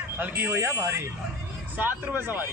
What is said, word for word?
हल्की हो या भारी? सात रुपए सवारी।